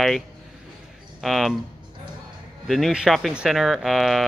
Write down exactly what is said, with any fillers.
Um, the new shopping center uh,